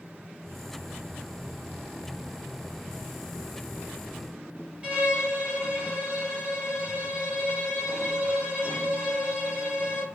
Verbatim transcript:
(no speech)